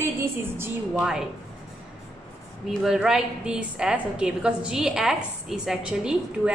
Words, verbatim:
Say this is G Y. We will write this as, okay, because G X is actually two